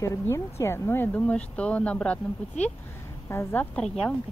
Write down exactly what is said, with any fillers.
Щербинки, но я думаю, что на обратном пути завтра я вам